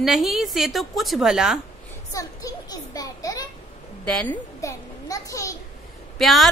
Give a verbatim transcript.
नहीं से तो कुछ भला, something is better than then nothing. प्यार